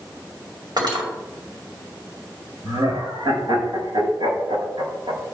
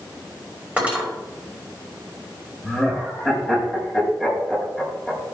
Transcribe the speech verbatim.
(no speech)